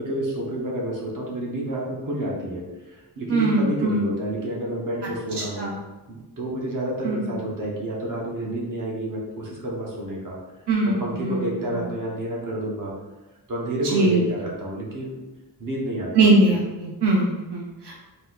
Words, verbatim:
कभी सोफ़े पे अगर मैं सोता हूँ तो मेरी नींद रात में खुल जाती है, लेकिन ये हुँ, कभी-कभी हुँ। होता है। लेकिन अगर मैं बेड पे सो रहा अच्छा। हूँ, तो मुझे ज़्यादातर मेरे हुँ, साथ होता है कि या तो रात में मुझे नींद नहीं आएगी, मैं कोशिश करूँगा सोने का। मैं हुँ, पंखे को हुँ, देखता रहता हुँ। हूँ या अंधेरा कर दूँगा, तो अंधेरे में मैं जी, देखता रहता हूँ, लेकिन नींद नहीं आती नींद नहीं मुझे। आती। हुँ, हुँ।